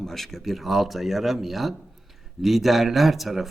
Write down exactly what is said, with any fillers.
başka bir halta yaramayan liderler tarafından